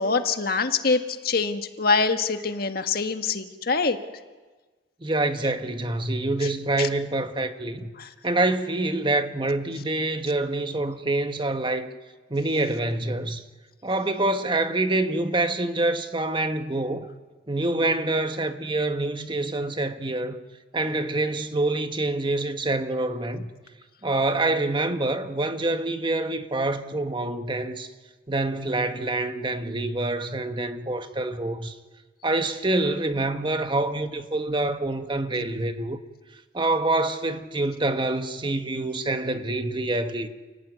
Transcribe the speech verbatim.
Thoughts landscapes change while sitting in a same seat, right? Yeah, exactly, Jhansi. You describe it perfectly. And I feel that multi-day journeys on trains are like mini adventures. Uh, because every day new passengers come and go, new vendors appear, new stations appear, and the train slowly changes its environment. Uh, I remember one journey where we passed through mountains, then flatland, then rivers, and then coastal roads. I still remember how beautiful the Konkan railway route uh, was with your tunnels, sea views, and the greenery everywhere.